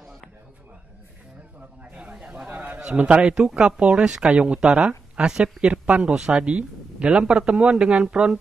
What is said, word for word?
Sementara itu, Kapolres Kayong Utara, Asep Irfan Rosadi, dalam pertemuan dengan Front